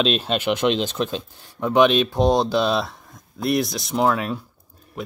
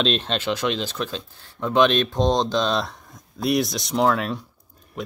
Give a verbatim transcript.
Actually, I'll show you this quickly. My buddy pulled uh, these this morning with